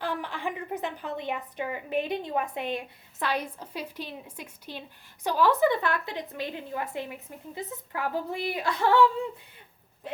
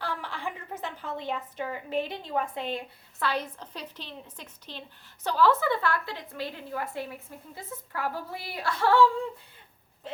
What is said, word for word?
um, one hundred percent polyester, made in U S A, size fifteen, sixteen. So also the fact that it's made in U S A makes me think this is probably, um,